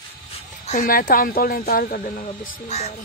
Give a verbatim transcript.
मैं था आमतौर इंतजार कर देना का बिस्मिल्लाह।